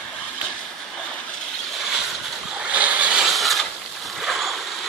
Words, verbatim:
(no speech)